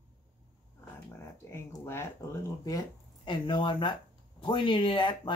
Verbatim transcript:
I'm going to have to angle that a little bit. And no, I'm not pointing it at my